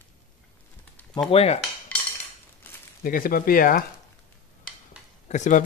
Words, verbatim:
Mau kue nggak? Dikasih papi ya. Kasih papi.